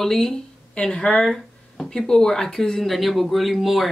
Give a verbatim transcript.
and her, people were accusing Danielle Bogroli more